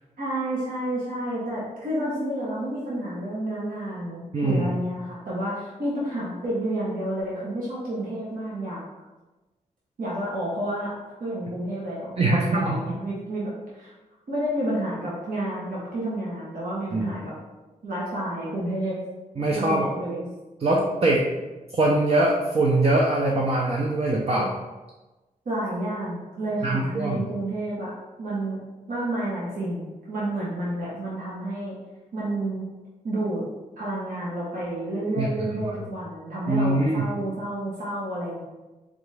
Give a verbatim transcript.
ใช่ใช่ใช่แต่คือตอนซีเรียเราไม่มีปัญหาเรื่องเนื้องานหรืออะไรอืมเงี้ยค่ะแต่ว่ามีปัญหาติดอยู่อย่างเดียวเลยคือไม่ชอบกรุงเทพมากอยากอยากลาออกเพราะว่าไม่อยากอยู่กรุงเทพแล้วอยากอะไรอย่างเงี้ยมีมีแบบไม่ได้มีปัญหากับงานกับที่ทำงานแต่ว่ามีอืมปัญหากับไลฟ์สไตล์กรุงเทพไม่ชอบแบบสุดๆเลย รถติดคนเยอะฝุ่นเยอะอะไรประมาณนั้นด้วยหรือเปล่าหลายอย่างเลยค่ะน้ำท่วมในกรุงเทพอะมันมากมายหลายสิ่งมันเหมือนมันแบบมันทำให้มันดูดพลังงานเราไปเรื่อยๆเรื่อยๆทุกวันทำอืให้เราเศร้ามเศร้าเศร้าอะไรอย่างเงี้ย